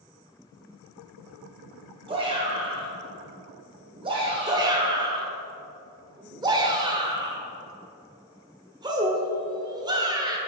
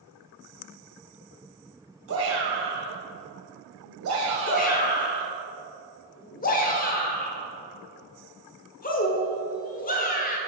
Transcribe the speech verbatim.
(no speech)